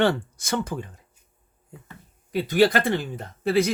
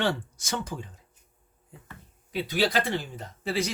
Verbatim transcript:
선폭이라고 그래요. 두 개 같은 의미입니다. 그 대신